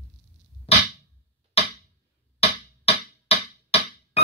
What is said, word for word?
(no speech)